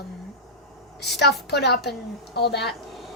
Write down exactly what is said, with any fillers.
um, stuff put up and all that.